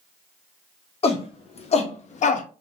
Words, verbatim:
(no speech)